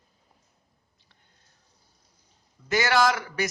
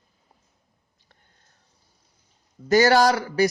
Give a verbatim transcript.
There are